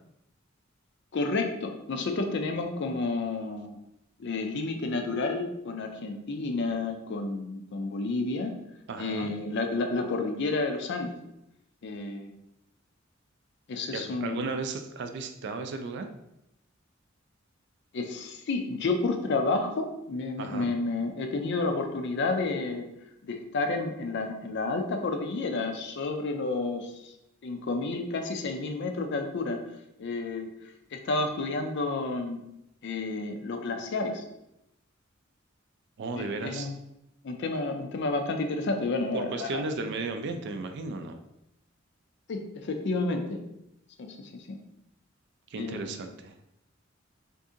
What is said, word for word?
Correcto. Nosotros tenemos como eh, límite natural con Argentina, con, con Bolivia, eh, la, la, la cordillera de los Andes. Eh, ese es un... ¿Alguna vez has visitado ese lugar? Eh, sí, yo por trabajo me, me, me he tenido la oportunidad de, de estar en, en, la, en la alta cordillera, sobre los cinco mil, casi seis mil metros de altura. Eh, he estado estudiando eh, los glaciares. Oh, ¿de veras? Es un, un, tema, un tema bastante interesante. Bueno, por cuestiones del medio ambiente, me imagino, ¿no? Sí, efectivamente. Sí, sí, sí, sí. Qué interesante.